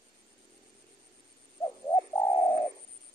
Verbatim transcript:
(no speech)